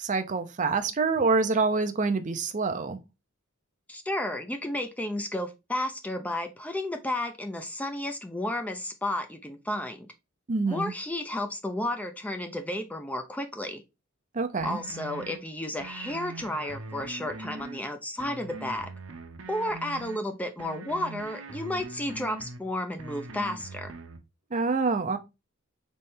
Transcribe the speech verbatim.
cycle faster, or is it always going to be slow? Sure, you can make things go faster by putting the bag in the sunniest, warmest spot you can find. More Hmm. heat helps the water turn into vapor more quickly. Okay. Also, if you use a hair dryer for a short time on the outside of the bag, or add a little bit more water, you might see drops form and move faster. Oh,